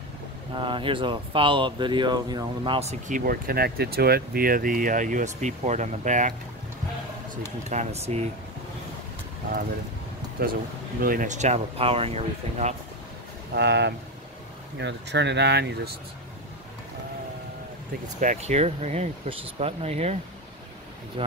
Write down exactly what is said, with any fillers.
Uh, here's a follow-up video, you know, the mouse and keyboard connected to it via the uh, U S B port on the back. So you can kind of see uh, that it does a really nice job of powering everything up. Um, you know, to turn it on, you just, uh, I think it's back here, right here, you push this button right here.